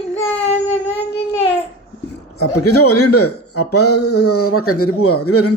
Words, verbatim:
അപ്പക്ക് ജോലിയുണ്ട്. അപ്പ വക്കഞ്ചേരി പോവാ. നീ വരുന്നുണ്ട്?